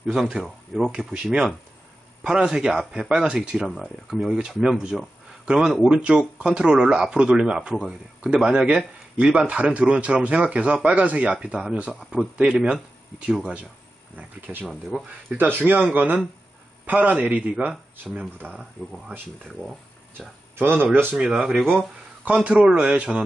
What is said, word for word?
이 상태로 이렇게 보시면 파란색이 앞에 빨간색이 뒤란 말이에요. 그럼 여기가 전면부죠. 그러면 오른쪽 컨트롤러를 앞으로 돌리면 앞으로 가게 돼요. 근데 만약에 일반 다른 드론처럼 생각해서 빨간색이 앞이다 하면서 앞으로 때리면 뒤로 가죠. 네, 그렇게 하시면 안 되고, 일단 중요한 거는 파란 엘이디가 전면부다. 이거 하시면 되고. 자, 전원을 올렸습니다. 그리고 컨트롤러의 전원